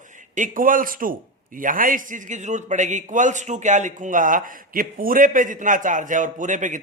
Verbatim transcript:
equals to, यहां इस चीज की जरूरत पड़ेगी, इक्वल्स टू क्या लिखूंगा कि पूरे पे जितना चार्ज है और पूरे पे